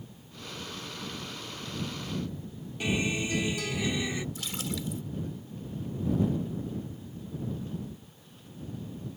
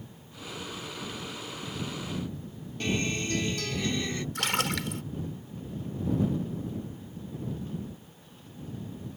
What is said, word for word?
(no speech)